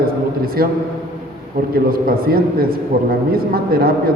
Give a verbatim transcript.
desnutrición, porque los pacientes por la misma terapia